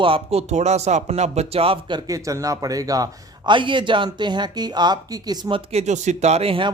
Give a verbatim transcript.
आपको थोड़ा सा अपना बचाव करके चलना पड़ेगा। आइए जानते हैं कि आपकी किस्मत के जो सितारे हैं